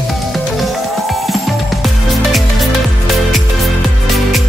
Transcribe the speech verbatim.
(no speech)